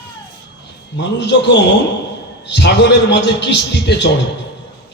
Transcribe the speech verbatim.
মানুষ যখন সাগরের মাঝে কিস্তিতে চড়ে,